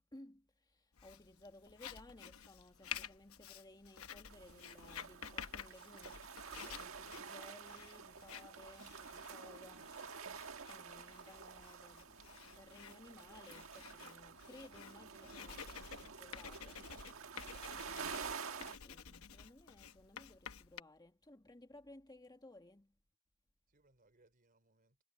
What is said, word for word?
Ho utilizzato quelle vegane che sono semplicemente proteine in polvere del, di alcuni legumi, di piselli, di fave, di soia, quindi non vengono dal regno animale, infatti credo, immagino che non secondo me, secondo me dovresti provare. Tu prendi proprio integratori? Sì, io prendo la creatina al momento.